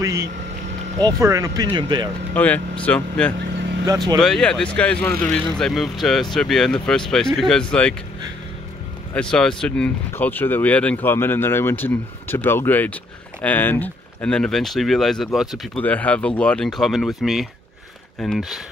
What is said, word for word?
We offer an opinion there. Okay, so yeah. That's what But I yeah, this guy is one of the reasons I moved to Serbia in the first place, because like I saw a certain culture that we had in common, and then I went in to Belgrade and mm-hmm. and then eventually realized that lots of people there have a lot in common with me, and